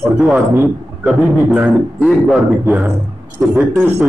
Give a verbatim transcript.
और जो आदमी कभी भी ग्लैंड एक बार भी किया है, तो देखते हैं उसको